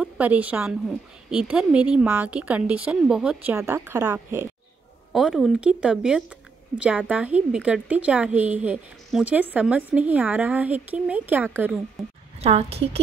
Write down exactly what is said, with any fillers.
बहुत परेशान हूँ। इधर मेरी माँ की कंडीशन बहुत ज़्यादा ख़राब है और उनकी तबीयत ज़्यादा ही बिगड़ती जा रही है। मुझे समझ नहीं आ रहा है कि मैं क्या करूँ। राखी की